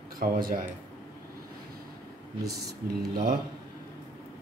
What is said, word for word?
খাওয়া যায়। বিসমিল্লাহ।